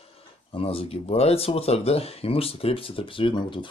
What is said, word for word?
Она загибается вот так, да, и мышца крепится трапециевидная вот тут